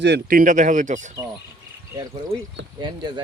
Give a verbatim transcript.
তিনটা দেখা যাইতেছে। হ্যাঁ, এরপরে ওই এন্ড